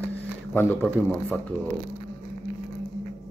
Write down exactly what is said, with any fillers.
quando proprio mi hanno fatto